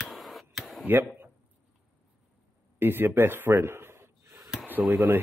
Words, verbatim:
Yep, it's your best friend. So we're gonna